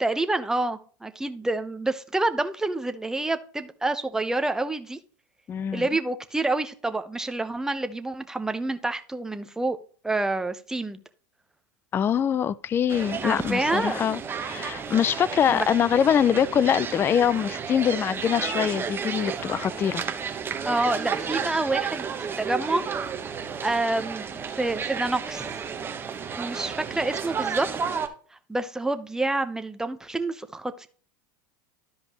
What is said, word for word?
تقريبًا آه، أكيد بس بتبقى الdumplings اللي هي بتبقى صغيّرة أوي دي، اللي هي إمم. بيبقوا كتير أوي في الطبق، مش اللي هُم اللي بيبقوا متحمّرين من تحت ومن فوق آآ steamed. آه أوكي، لأ عارفاها؟ بصراحة مش فاكرة، ب أنا غالبًا اللي باكل لأ اللي بتبقى هي steamed المعجّنة شوية دي، دي اللي بتبقى خطيرة. آه، لأ في بقى واحد في التجمُّع آمم في في The Knox مش فاكرة اسمه بالضبط، بس هو بيعمل dumplings خطي